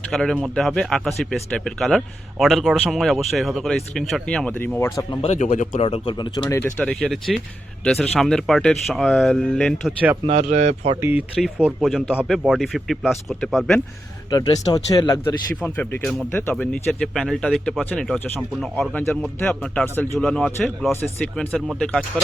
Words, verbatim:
কালারের মধ্যে হবে, আকাশি পেস্ট টাইপের কালার। অর্ডার করার সময় অবশ্যই এভাবে করে স্ক্রিনশট নিয়ে আমাদের ইমো হোয়াটসঅ্যাপ নম্বরে যোগাযোগ করে অর্ডার করবেন। চলুন এই ড্রেসটা রেখে দিচ্ছি। ড্রেসের সামনের পার্টের লেন্থ হচ্ছে আপনার ফর্টি থ্রি ফোর পর্যন্ত হবে, বডি ফিফটি প্লাস করতে পারবেন। তো ড্রেসটা হচ্ছে লাক্সারি শিফন ফ্যাব্রিকের মধ্যে, তবে নিচের যে প্যানেলটা দেখতে পাচ্ছেন এটা হচ্ছে সম্পূর্ণ অর্গানজার মধ্যে, আপনার টার্সেল ঝুলানো আছে, গ্লসি সিকোয়েন্সের মধ্যে কাজ করা।